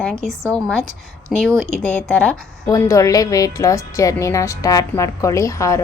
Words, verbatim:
Thank you so much. ನೀವು ಇದೇ ಥರ ಒಂದೊಳ್ಳೆ ವೆಯ್ಟ್ ಲಾಸ್ ಜರ್ನಿನ ಸ್ಟಾರ್ಟ್ ಮಾಡ್ಕೊಳ್ಳಿ.